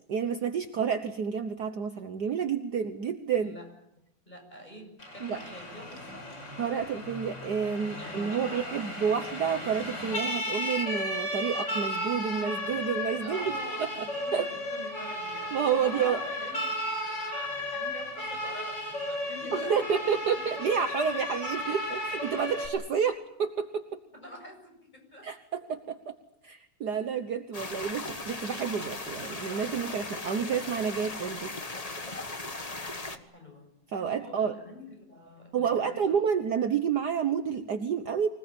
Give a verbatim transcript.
يعني ما سمعتيش قارئة الفنجان بتاعته مثلا؟ جميلة جدا جدا. لا. لا، ايه بتتكلم عن لا، ايه؟ اديني قصة. قارئة الفنجان آم، ان هو بيحب واحدة، وقارئة الفنجان هتقول له انه طريقك مسدود ومسدود ومسدود. اه ما فكرني. هو دي. اه ايوه. خليني افهم اقرا لك، فكرتني بقى. ليه يا حلم يا حبيبي؟ انت ما عندكش الشخصية. انا بحس بكده. لا لا بجد والله، بص بص بحبه بجد، يعني من الناس اللي ممكن اسمع، او ممكن اسمع نجاة برضه. نجاة حلوة. فاوقات هو اه. الاغاني ال- هو اوقات القديمة. عموما لما بيجي معايا مود القديم قوي